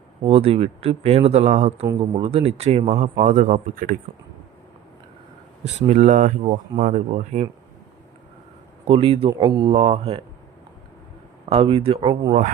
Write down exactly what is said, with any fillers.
ஓதிவிட்டு பேணுதலாக தூங்கும் பொழுது நிச்சயமாக பாதுகாப்பு கிடைக்கும். பிஸ்மில்லாஹிர் ரஹ்மானிர் ரஹீம். குலிது அல்லாஹ அவிது